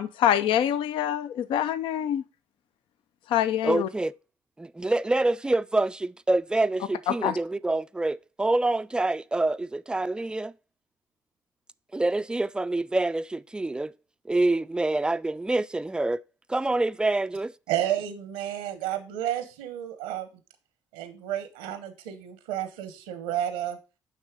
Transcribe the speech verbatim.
Tyalia, is that her name? Tyalia. Okay. Let, let us hear from Sha- uh, Evangelist Okay, Shakina, okay. then we're going to pray. Hold on, Ty. Uh, is it Tylia? Let us hear from Evangelist Shakina. Amen. I've been missing her. Come on, Evangelist. Amen. God bless you. Um, and great honor to you, Prophet Sharetta.